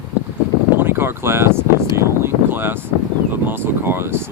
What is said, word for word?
Pony car class is the only class of muscle car that's